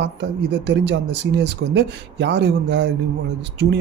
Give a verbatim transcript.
பார்த்த இதை தெரிஞ்ச அந்த சீனியர்ஸ்க்கு வந்து யார் இவங்க ஜூனியர்